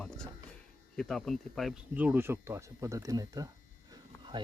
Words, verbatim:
इथं आपण ती पाईप जोडू शकतो अशा पद्धतीने इथं